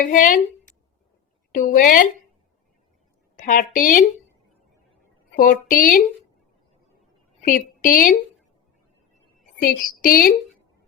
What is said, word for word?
seven, twelve, thirteen, fourteen, fifteen, sixteen,